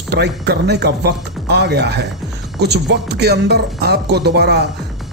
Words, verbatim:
Strike करने का वक्त आ गया है। कुछ वक्त के अंदर आपको दोबारा